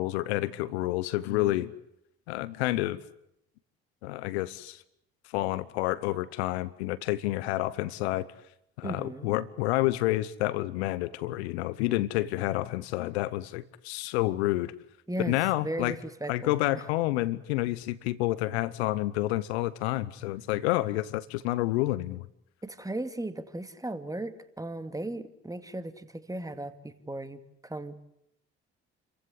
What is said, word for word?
rules or etiquette rules have really uh, kind of, uh, I guess, fallen apart over time. You know, taking your hat off inside. Uh, mm-hmm. Where where I was raised, that was mandatory. You know, if you didn't take your hat off inside, that was like so rude. Yes, but now, like, I go back home and, you know, you see people with their hats on in buildings all the time. So it's like, oh, I guess that's just not a rule anymore. It's crazy. The places I work, um, they make sure that you take your hat off before you come